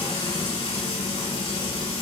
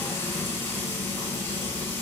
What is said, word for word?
(no speech)